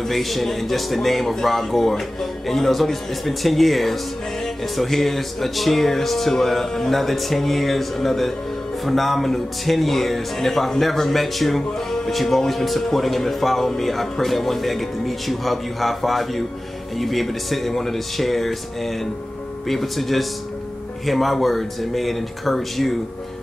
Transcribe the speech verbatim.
Innovation and just the name of Rob Gore. And you know, it's only it's been ten years, and so here's a cheers to a, another ten years, another phenomenal ten years. And if I've never met you, but you've always been supporting him and following me, I pray that one day I get to meet you, hug you, high five you, and you be able to sit in one of the chairs and be able to just hear my words, and may it encourage you